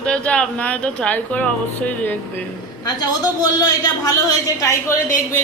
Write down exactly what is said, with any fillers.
আপনারা তো ট্রাই করে অবশ্যই দেখবেন। আচ্ছা, ও তো বললো এটা ভালো হয়েছে, ট্রাই করে দেখবেন।